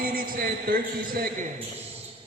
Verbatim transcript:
minutes and thirty seconds.